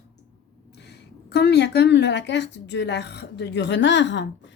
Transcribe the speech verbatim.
Comme il y a comme la carte de la, de, du renard,